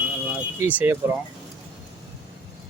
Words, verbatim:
Tea செய்ய போகிறோம்.